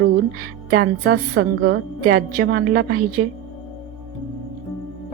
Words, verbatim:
त्यांचा संग त्याज्य मानला पाहिजे.